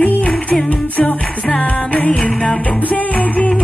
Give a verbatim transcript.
Единцо, знамя и нам